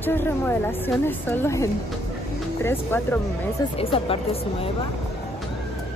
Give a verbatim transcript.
Muchas remodelaciones solo en tres cuatro meses. Esa parte es nueva.